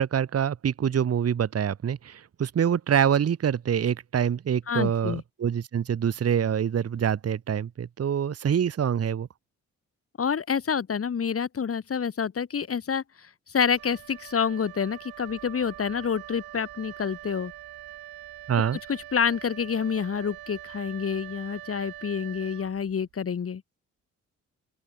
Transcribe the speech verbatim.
प्रकार का पीकू जो मूवी बताया आपने, उसमें वो ट्रैवल ही करते हैं एक टाइम एक हाँ अ, जी। पोज़ीशन से दूसरे अ, इधर जाते हैं टाइम पे, तो सही सॉन्ग है वो। और ऐसा होता है ना, मेरा थोड़ा-सा वैसा होता है कि ऐसा सैराकास्टिक सॉन्ग होते हैं ना, कि कभी-कभी होता है ना रोड ट्रिप पे आप निकलते हो, तो हाँ, कुछ-कुछ प्लान करके कि हम यहाँ रुक के खाएँगे, यहाँ चाय पिएँगे, यहाँ ये करेंगे।